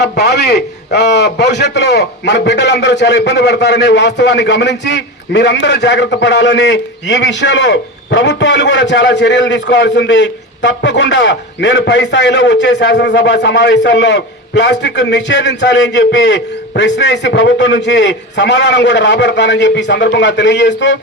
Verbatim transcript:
భావి భవిష్యత్తులో మన బిడ్డలందరూ చాలా ఇబ్బంది పడతారనే వాస్తవాన్ని గమనించి మీరందరూ జాగ్రత్త పడాలని, ఈ విషయంలో ప్రభుత్వాలు కూడా చాలా చర్యలు తీసుకోవాల్సింది. తప్పకుండా నేను పై స్థాయిలో వచ్చే శాసనసభ సమావేశాల్లో ప్లాస్టిక్ నిషేధించాలి అని చెప్పి ప్రశ్న వేసి ప్రభుత్వం నుంచి సమాధానం కూడా రాబడతానని చెప్పి సందర్భంగా తెలియజేస్తూ